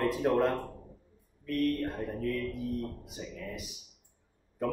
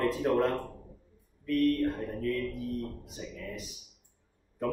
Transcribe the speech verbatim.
你知道啦 ，v 係等於 e 乘 s。